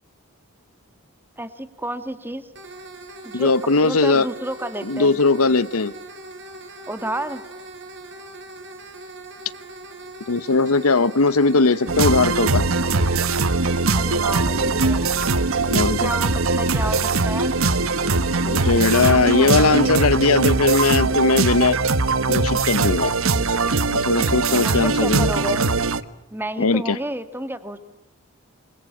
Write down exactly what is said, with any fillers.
ऐसी कौन सी चीज जो जो अपनों अपनों से से ज्या- दूसरों का लेते हैं? दूसरों का लेते हैं। उधार। दूसरों से क्या, अपनों से भी तो ले सकते हैं उधार तो का। हाँ ठीक है। और क्या हो सकता है, क्या हो सकता है? तो बेटा ये वाला आंसर कर दिया तो फिर मैं तुम्हें विनर घोषित कर दूंगा। थोड़ा सोच समझ के तुम आंसर क्या दो। करोगे? मैं ही और तो क्या। होंगे, तुम क्या घोष